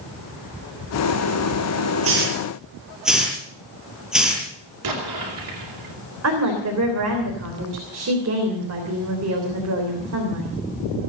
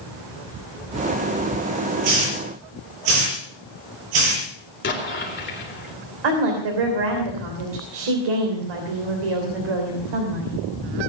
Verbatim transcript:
Unlike the Riveranda cottage, she gained by being revealed in the brilliant sunlight.